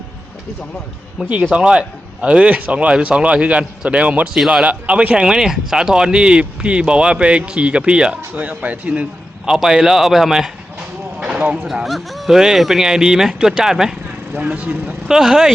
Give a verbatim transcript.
ที่สองร้อยเมื่อกี้ก็สองร้อยเออสองร้อยเป็นสองร้อยคือกันแสดงว่าหมดสี่ร้อยแล้วเอาไปแข่งไหมเนี่ยสาธรที่พี่บอกว่าไปขี่กับพี่อ่ะเคยเอาไปที่นึงเอาไปแล้วเอาไปทำไมลองสนามเฮ้ยเป็นไงดีไหมจวดจ้าดไหมยังไม่ชินครับเฮ้ย